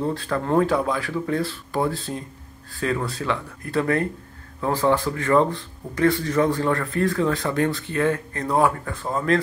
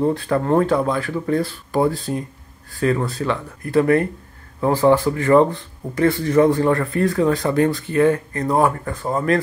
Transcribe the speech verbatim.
outro está muito abaixo do preço, pode sim ser uma cilada. E também vamos falar sobre jogos. O preço de jogos em loja física nós sabemos que é enorme, pessoal. A menos